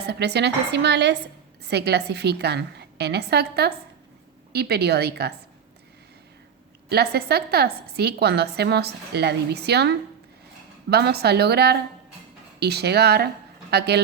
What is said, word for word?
Las expresiones decimales se clasifican en exactas y periódicas. Las exactas, ¿sí? Cuando hacemos la división, vamos a lograr y llegar a que el